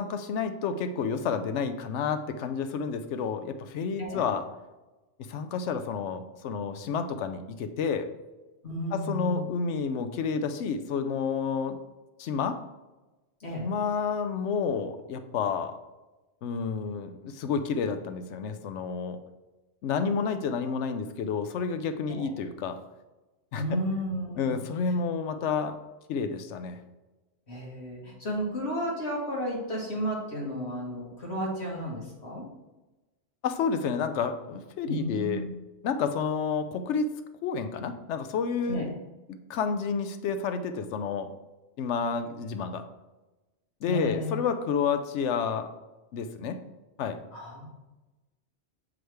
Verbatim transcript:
加しないと結構良さが出ないかなって感じはするんですけど、やっぱフェリーツええ。アーに参加したらそのその島とかに行けて、うーあ、そのん。海も綺麗だし、その島ええ。ま、もやっぱ、うーん、すごい綺麗だったんですよね。その、何もないっちゃ何もないんですけど、それが逆にいいというか。うーうん、ん。それもまた綺麗でしたね。へえ、そのクロアチアから行った島っていうのは、あの、クロアチアなんですか？あ、そうですね、なんかフェうーリーん。で、なんかその国立公園かな、なんかそうええ。いう感じに指定されてて、その島々が。へで、それはえ。クロアチアですね。はい。ああ。